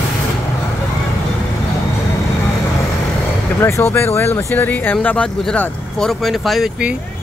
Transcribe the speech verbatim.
अपना शॉप है royal machinery, Ahmedabad, Gujarat. Four point five H P